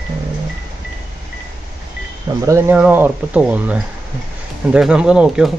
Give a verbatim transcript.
Number തന്നെയാണോ ഉറപ്പ് തോന്നുന്നത്. എന്തായാലും നമുക്ക് നോക്കിയോ